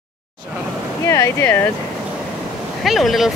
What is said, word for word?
Yeah, I did. Hello, little